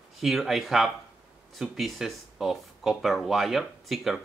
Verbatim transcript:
Here I have two pieces of copper wire, thicker